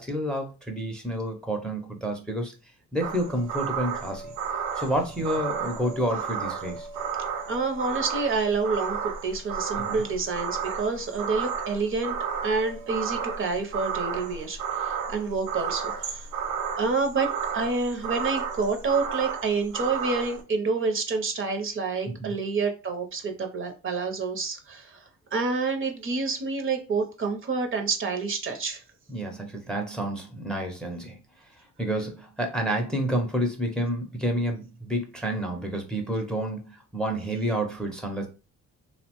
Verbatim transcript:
still love traditional cotton kurtas because they feel comfortable and classy. So, what's your go-to outfit these days? Uh, honestly, I love long kurtis with the simple designs because uh, they look elegant and easy to carry for daily wear and work also. Uh, but I, when I got out, like I enjoy wearing Indo-Western styles like a layered tops with the pla- palazzos, and it gives me like both comfort and stylish touch. Yes, actually, that sounds nice, Janji. Because uh, and I think comfort is became becoming a big trend now because people don't want heavy outfits unless